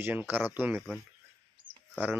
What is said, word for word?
नियोजन करा तुम्ही पण, कारण